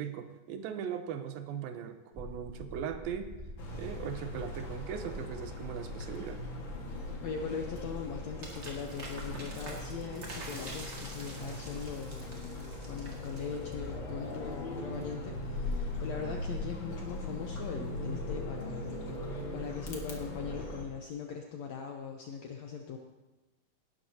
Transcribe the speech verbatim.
rico. Y también lo podemos acompañar con un chocolate eh, o chocolate con queso, que pues es como la especialidad. Oye, bueno, esto toman bastante chocolate, porque cada día hay chocolates que se deja hacerlo con, con leche o con otra variante. Pues la verdad es que aquí es mucho más famoso el, el té para, para que sirve para acompañar las comidas. Si no querés tomar agua o si no querés hacer tu